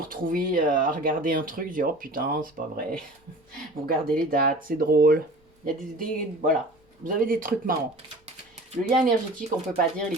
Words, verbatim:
retrouver à regarder un truc, dire oh putain, c'est pas vrai. Vous regardez les dates, c'est drôle. Il y a des, des... Voilà. Vous avez des trucs marrants. Le lien énergétique, on ne peut pas dire, il est